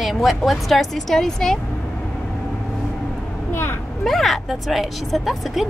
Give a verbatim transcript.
What, what's Darcy's daddy's name? Matt. Matt, that's right. She said that's a good name.